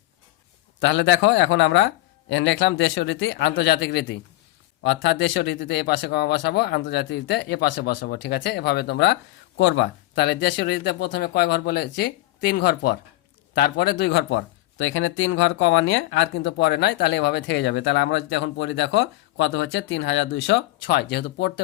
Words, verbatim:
তাহলে দেখো এখন আমরা এখানে লিখলাম দেশীয় রীতি আন্তর্জাতিক রীতি, অর্থাৎ দেশীয় রীতিতে এ পাশে কমা বসাবো, আন্তর্জাতিক রীতিতে এ পাশে বসাবো। ঠিক আছে, এভাবে তোমরা করবা। তাহলে দেশীয় রীতিতে প্রথমে কয় ঘর বলেছি? তিন ঘর পর, তারপরে দুই ঘর পর। তো এখানে তিন ঘর কমা নিয়ে আর কিন্তু পরে নাই, তাহলে এভাবে থেকে যাবে। তাহলে আমরা যদি এখন পড়ি দেখো কত হচ্ছে তিন হাজার দুইশো ছয়, যেহেতু পড়তে